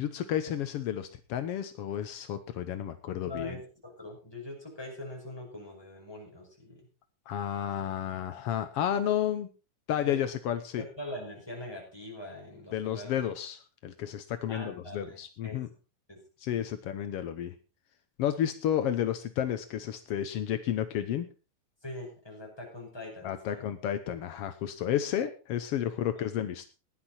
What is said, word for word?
¿Jujutsu Kaisen es el de los titanes o es otro? Ya no me acuerdo No, bien. es otro. Jujutsu Kaisen es uno como de demonios y Ajá. Ah, no. Ah, ya, ya sé cuál, sí. encuentra la energía negativa en De los los cuerpos. dedos. El que se está comiendo los Ándale, dedos. Ujú. eso, eso. Sí, ese también ya lo vi. ¿No has visto el de los titanes, que es este Shingeki no Kyojin? Sí, el de Attack on Titan se Attack llama. on Titan, ajá, justo. Ese, ese yo juro que es de mis